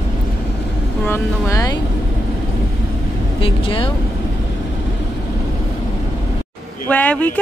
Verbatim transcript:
We're on the way. Big Joe. Where are we going?